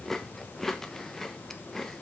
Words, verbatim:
(no speech)